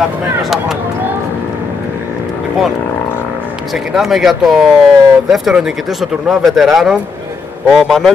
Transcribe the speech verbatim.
Αγαπημένοι τόσα χρόνια. Λοιπόν, ξεκινάμε για το δεύτερο νικητή στο τουρνουά βετεράνων, ο Μανώλης